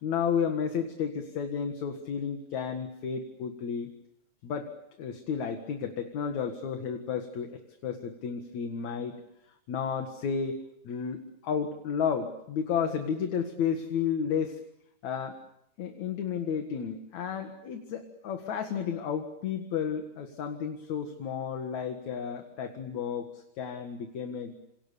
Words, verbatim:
Now a message takes a second, so feeling can fade quickly. But uh, still, I think a technology also help us to express the things we might not say l- out loud because the digital space feel less uh, i- intimidating, and it's uh, fascinating how people uh, something so small like a typing box can become a